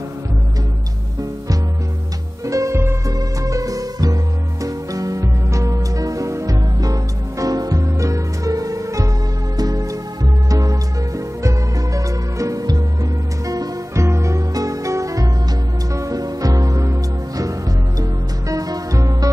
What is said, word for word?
(no speech)